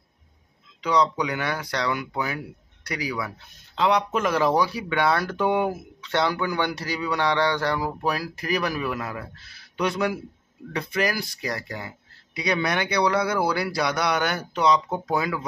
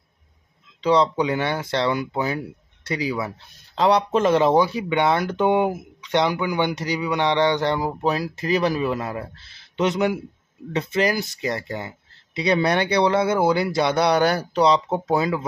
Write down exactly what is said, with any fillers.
तो आपको लेना है सेवन पॉइंट थ्री वन। अब आपको लग रहा होगा कि ब्रांड तो सेवन पॉइंट वन थ्री भी बना रहा है, सेवन पॉइंट थ्री वन भी बना रहा है, तो इसमें डिफरेंस क्या क्या है। ठीक है, मैंने क्या बोला, अगर ऑरेंज ज़्यादा आ रहा है तो आपको पॉइंट